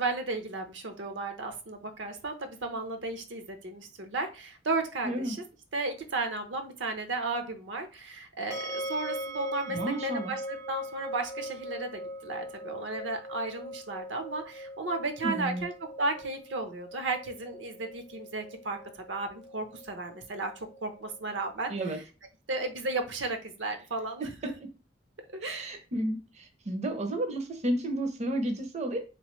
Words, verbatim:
benle de ilgilenmiş oluyorlardı aslında bakarsan. Tabii zamanla değişti izlediğimiz türler. dört Hı hı. kardeşiz. İşte iki tane ablam, bir tane de abim var. Eee, sonrasında onlar mesleklerine Maşallah. başladıktan sonra başka şehirlere de gittiler tabii. Onlar evden ayrılmışlardı ama onlar Hı hı. bekârlarken çok daha keyifli oluyordu. Herkesin izlediği film zevki farklı tabii. Abim korku sever mesela çok korkmasına rağmen. Evet. İşte, bize yapışarak izlerdi falan. Hı hı. Sizde o zaman nasıl seçim bu sinema gecesi olayı